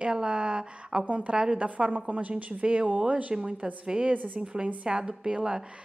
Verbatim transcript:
ela, ao contrário da forma como a gente vê hoje, muitas vezes, influenciado pela